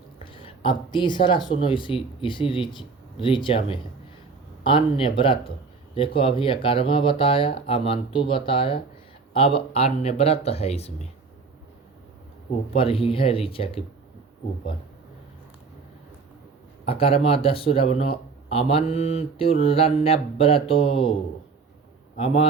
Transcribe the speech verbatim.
अब तीसरा सुनो इसी इसी ऋचा में है, अन्य व्रत। देखो अभी अकर्मा बताया, अमंतु बताया, अब अन्य व्रत है इसमें, ऊपर ही है ऋचा के ऊपर। अकर्मा दस्सुरवनो अमंत्युरन्य व्रतो, अमन